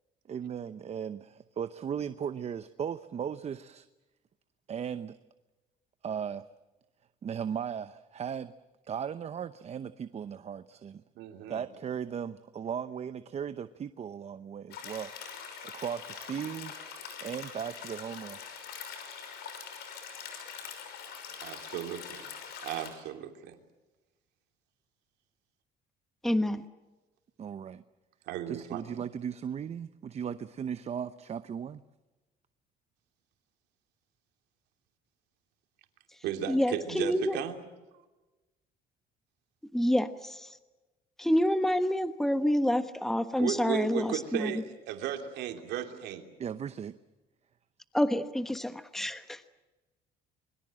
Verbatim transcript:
Amen. And what's really important here is both Moses and uh, Nehemiah had God in their hearts and the people in their hearts, and mm-hmm. that carried them a long way, and it carried their people a long way as well, across the seas and back to their homeland. Absolutely. Absolutely. Amen. All right. Jessica, would you like to do some reading? Would you like to finish off chapter one? Who's that? Yes. Jessica? You... Yes. Can you remind me of where we left off? I'm we, sorry, we, we I lost could say, uh, verse eight. Verse eight. Yeah, verse eight. Okay, thank you so much.